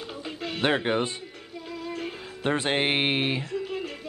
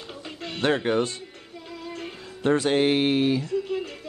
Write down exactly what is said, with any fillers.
There it goes. There's a